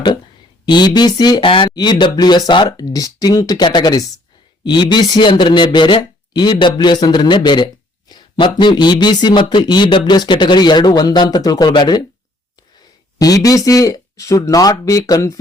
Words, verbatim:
E B C and E W S are distinct categories. E B C ಅಂದ್ರೆ ಬೇರೆ, E W S ಅಂದ್ರೆ ಬೇರೆ. ಮತ್ತು ನೀವು E B C ಮತ್ತು E W S ಕ್ಯಾಟಗರಿ ಎರಡು ಒಂದ ಅಂತ ತಿಳ್ಕೊಳ್ಬೇಡ್ರಿ. E B C should not be confused